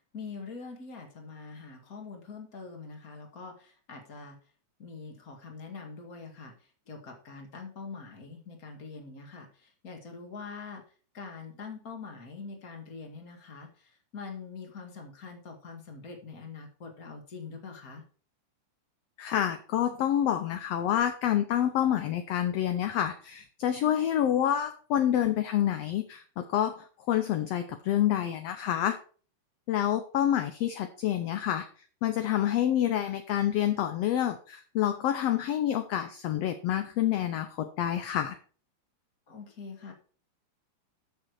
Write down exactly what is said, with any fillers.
มีเรื่องที่อยากจะมาหาข้อมูลเพิ่มเติมอะนะคะแล้วก็อาจจะมีขอคำแนะนำด้วยอะค่ะเกี่ยวกับการตั้งเป้าหมายในการเรียนอย่างเงี้ยค่ะอยากจะรู้ว่าการตั้งเป้าหมายในการเรียนเนี่ยนะคะมันมีความสำคัญต่อความสำเร็จในอนาคตเราจริงหรือเปล่าคะค่ะก็ต้องบอกนะคะว่าการตั้งเป้าหมายในการเรียนเนี่ยค่ะจะช่วยให้รู้ว่าควรเดินไปทางไหนแล้วก็ควรสนใจกับเรื่องใดอะนะคะแล้วเป้าหมายที่ชัดเจนเนี่ยค่ะมันจะทำให้มีแรงในการเรียนต่อเนื่องแล้วก็ทำให้มีโอกาสสำเร็จมากขึ้นในอนาคตได้ค่ะ โอเคค่ะ